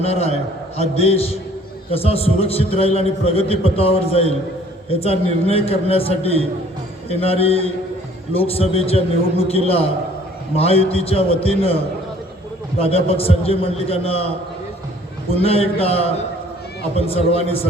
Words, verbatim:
हा देश कसा सुरक्षित राहील आणि प्रगतीपथावर जाईल याचा निर्णय करण्यासाठी येणारी लोकसभेच्या निवडणुकीला महायुतीच्या वतीनं प्राध्यापक संजय मंडलिकांना पुन्हा एकदा आपण सर्वांनी